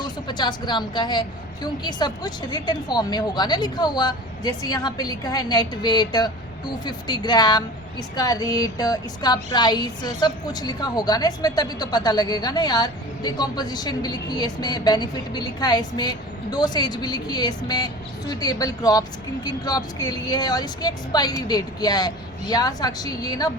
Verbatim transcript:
दो सौ पचास ग्राम का है, क्योंकि सब कुछ रिटन फॉर्म में होगा ना लिखा हुआ। जैसे यहाँ पे लिखा है नेट वेट दो सौ पचास ग्राम, इसका रेट, इसका प्राइस, सब कुछ लिखा होगा ना इसमें, तभी तो पता लगेगा ना यार। डिकम्पोजिशन भी लिखी है इसमें, बेनिफिट भी लिखा है इसमें, डोसेज भी लिखी है इसमें, सुइटेबल क्रॉप्स किन किन क्रॉप्स के लिए है, और इसकी एक्सपायरी डेट क्या है। यार साक्षी ये ना